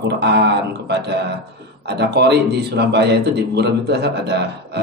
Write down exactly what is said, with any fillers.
Quran kepada ada qori di Surabaya itu di Buren itu ada